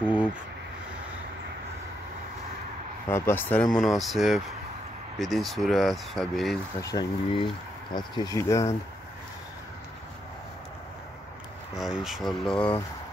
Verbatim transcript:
خوب و بستر مناسب بدین صورت و به این قشنگی خط کشیدن و انشالله